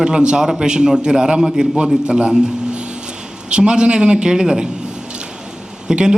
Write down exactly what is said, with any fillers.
ಒಂದು ಸಾವಿರ ಪೇಷಂಟ್ ನೋಡ್ತೀರ, ಆರಾಮಾಗಿ ಇರ್ಬೋದಿತ್ತಲ್ಲ ಅಂತ ಸುಮಾರು ಜನ ಇದನ್ನು ಕೇಳಿದ್ದಾರೆ. ಏಕೆಂದರೆ